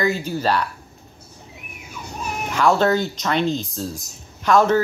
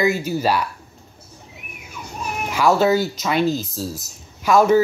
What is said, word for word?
dare you do that? How dare you Chineses? How dare